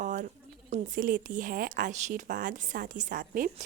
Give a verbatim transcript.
और उनसे लेती है आशीर्वाद, साथ ही साथ में